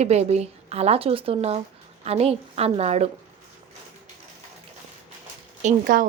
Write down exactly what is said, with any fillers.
Baby అలా చూస్తున్నావు అని అన్నాడు. ఇంకా